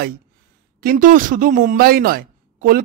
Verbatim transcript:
কিন্তু শুধু মুম্বাই নয়,